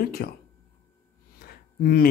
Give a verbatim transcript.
Aqui, ó.